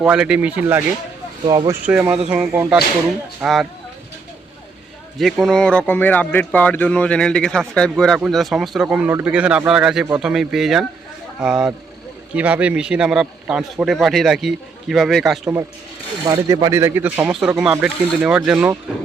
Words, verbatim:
Quality machine লাগে তো অবশ্যই আমাদের সঙ্গে কন্ট্যাক্ট করুন। আর যে কোনো রকমের আপডেট পাওয়ার জন্য চ্যানেলটিকে সাবস্ক্রাইব করে রাখুন, যাতে সমস্ত রকম নোটিফিকেশান আপনার কাছে প্রথমেই পেয়ে যান। আর কিভাবে মেশিন আমরা ট্রান্সপোর্টে পাঠিয়ে রাখি, কিভাবে কাস্টমার বাড়িতে পাঠিয়ে রাখি, তো সমস্ত রকম আপডেট কিন্তু নেওয়ার জন্য